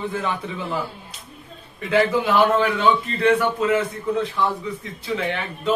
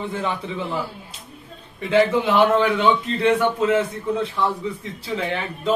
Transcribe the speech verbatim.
রাত্রিবেলা এটা একদম ধারণা বাইরে দেখো কি ড্রেস আপ পরে আসছি, কোনো সাজগোজ কিচ্ছু নাই, একদম